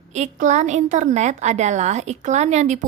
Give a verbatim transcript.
Iklan internet adalah iklan yang dipublikasikan